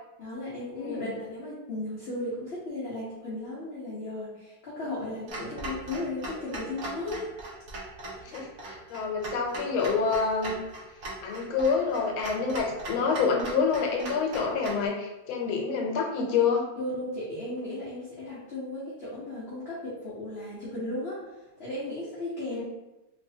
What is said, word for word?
Đó là em cũng nhận định là nếu mà hồi xưa thì cũng thích Lê Đà Lạt chụp hình lắm, nên là giờ có cơ hội là chị chụp hình cưới rồi thích chụp hình đó. Rồi mình xong ví dụ uh, ảnh cưới rồi, à nhưng mà nói vụ ảnh cưới luôn là em có cái chỗ nào mà trang điểm làm tóc gì chưa? Chưa luôn chị, em nghĩ là em sẽ tập trung với cái chỗ mà cung cấp dịch vụ là chụp hình luôn á, tại vì em nghĩ sẽ đi kèm.